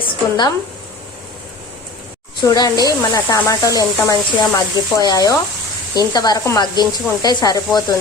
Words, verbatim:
వేసుకుందాం. చూడండి మన టమాటాలు ఎంత మంచిగా మగ్గిపోయాయో. ఇంతవరకు మగ్గించుకుంటే సరిపోతుంది.